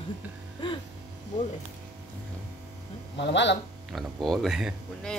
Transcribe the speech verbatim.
Boleh. Malam-malam? Mana boleh.